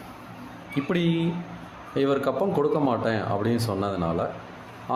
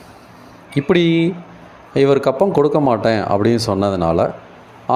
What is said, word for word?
இப்படி இவர் கப்பம் கொடுக்க மாட்டேன் அப்படின்னு சொன்னதுனால